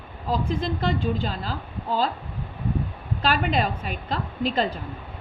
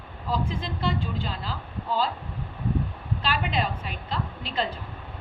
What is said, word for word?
Oxygen का जुड़ जाना और कार्बन डाइऑक्साइड का निकल जाना।